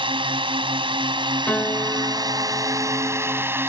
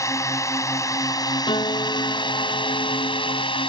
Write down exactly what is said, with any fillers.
(no speech)